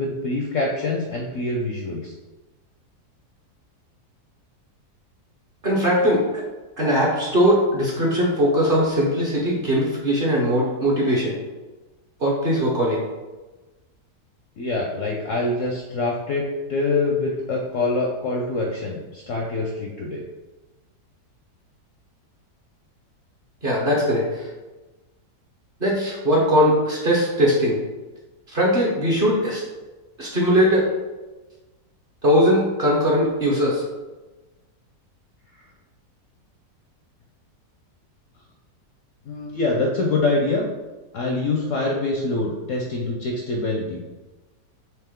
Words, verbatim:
with brief captions and clear visuals. Constructing an app store description focus on simplicity, gamification, and mo- motivation. Or please work on it. Yeah, like I'll just draft it uh, with a call call to action. Start your streak today. Yeah, that's great. Let's work on stress testing. Frankly, we should s- stimulate a thousand concurrent users. Mm, yeah, that's a good idea. I'll use Firebase load testing to check stability.